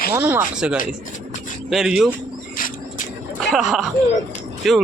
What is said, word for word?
કોનું માપ છે ગાઈસ વેર યુ કેવું